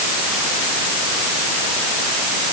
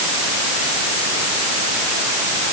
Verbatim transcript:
(no speech)